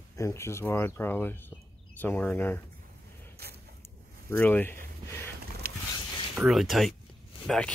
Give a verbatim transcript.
inches wide probably, so somewhere in there. Really, really tight back